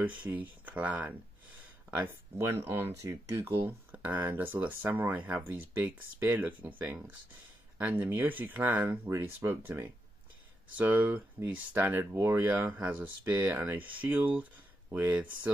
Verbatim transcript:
Roshi clan. I went on to Google and I saw that samurai have these big spear looking things, and the Miyoshi clan really spoke to me. So the standard warrior has a spear and a shield with silver